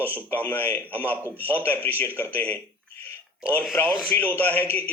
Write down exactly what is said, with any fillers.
शुभकामनाएं। हम आपको बहुत अप्रिशिएट करते हैं और प्राउड फील होता है कि